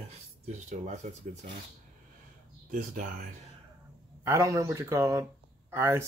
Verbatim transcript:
This is still alive, so that's a good sign. This died. I don't remember what you're called. I